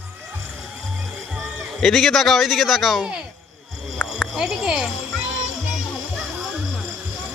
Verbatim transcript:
এদিকে তাকাও, এদিকে তাকাও, এদিকে।